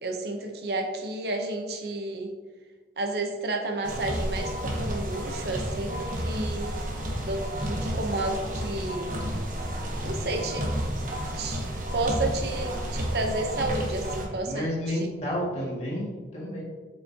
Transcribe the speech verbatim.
Eu sinto que aqui a gente às vezes trata a massagem mais como um luxo, assim, do que, do que como algo que, não sei, te, te- possa te, te trazer saúde, assim, possa Mas te. mental também? Também.